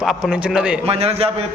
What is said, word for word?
అప్పటి నుంచి ఉన్నది మంజన చేప